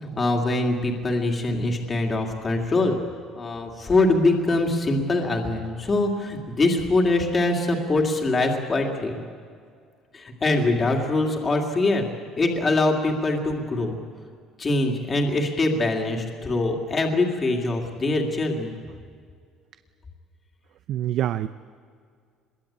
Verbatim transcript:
uh, when people listen instead of control. Uh, food becomes simple again. So this food style supports life quietly and without rules or fear. It allows people to grow, change, and stay balanced through every phase of their journey. Mm, Yeah,